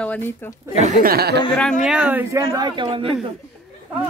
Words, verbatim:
Bonito. Con gran miedo diciendo, ay, qué bonito.